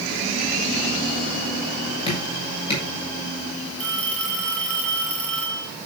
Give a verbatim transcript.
(no speech)